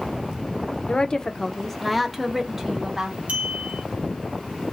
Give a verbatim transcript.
There are difficulties, and I ought to have written to you about them.